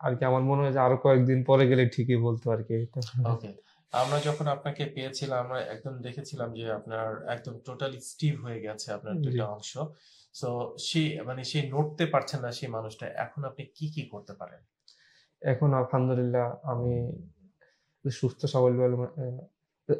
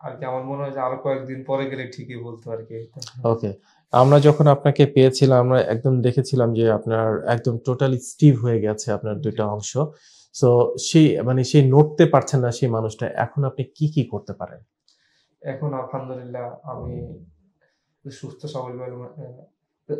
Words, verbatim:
আর কি আমার মনে হয় যে আরো কয়েকদিন পরে গেলে ঠিকই বলতো আর কি। ওকে, আমরা যখন আপনাকে পেয়েছিলাম আমরা একদম দেখেছিলাম যে আপনার একদম টোটালি স্টিভ হয়ে গেছে আপনার দুইটা অংশ। সো সেই মানে সেই নড়তে পারছেন না সেই মানুষটা, এখন আপনি কি কি করতে পারেন? এখন আলহামদুলিল্লাহ আমি সুস্থ স্বাভাবিকভাবে